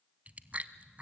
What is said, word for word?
(no speech)